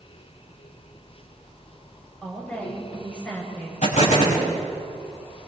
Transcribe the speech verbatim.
All day, please fasten.